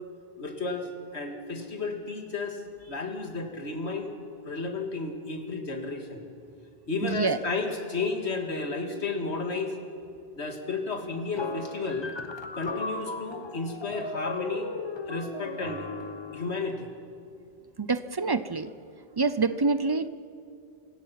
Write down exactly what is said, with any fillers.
rituals, and festival teach us values that remain relevant in every generation. Even as Yes. times change and uh, lifestyle modernize, the spirit of Indian festival continues to inspire harmony, respect, and humanity. Definitely. Yes, definitely.